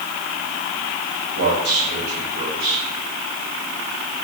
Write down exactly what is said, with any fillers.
God's amazing grace.